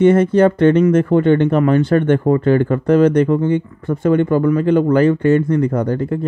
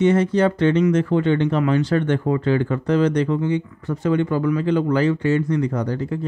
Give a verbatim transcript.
ये है कि आप ट्रेडिंग देखो, ट्रेडिंग का माइंडसेट देखो, ट्रेड करते हुए देखो, क्योंकि सबसे बड़ी प्रॉब्लम है कि लोग लाइव ट्रेड्स नहीं दिखाते, ठीक है, कि